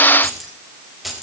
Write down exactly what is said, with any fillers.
(no speech)